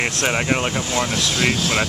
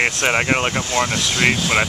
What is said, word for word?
Like I said, I gotta look up more on the street, but I